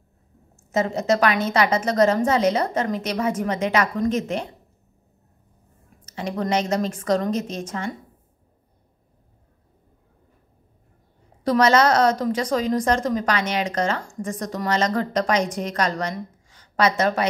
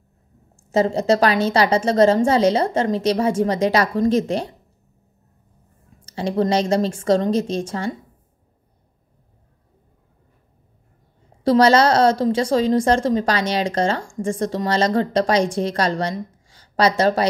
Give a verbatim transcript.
तर आता पाणी ताटातलं गरम झालेलं, तर मी ते भाजीमध्ये टाकून घेते आणि पुन्हा एकदा मिक्स करून घेते छान. तुम्हाला तुमच्या सोयीनुसार तुम्ही पाणी ॲड करा, जसं तुम्हाला घट्ट पाहिजे कालवण, पातळ पाहिजे